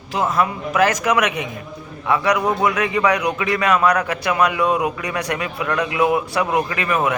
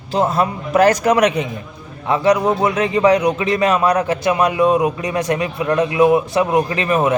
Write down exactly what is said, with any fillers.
तो हम प्राइस कम रखेंगे। अगर वो बोल रहे कि भाई रोकड़ी में हमारा कच्चा माल लो, रोकड़ी में सेमी प्रोडक्ट लो, सब रोकड़ी में हो रहा है।